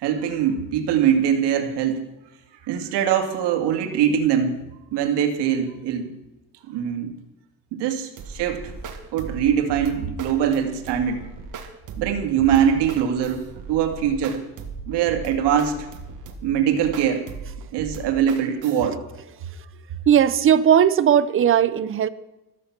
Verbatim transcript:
helping people maintain their health instead of uh, only treating them when they fail ill. Mm, This shift could redefine global health standard, bring humanity closer to a future where advanced medical care is available to all. Yes, your points about A I in health